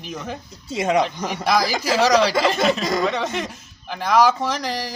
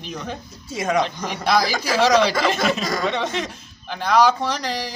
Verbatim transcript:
દિયો હે ઇથી હરો આ ઇથી હરો છે બરાબર અને આ આખો હે ને